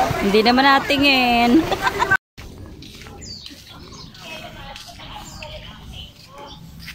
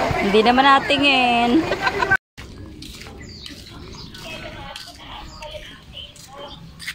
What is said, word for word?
Hindi naman natingin.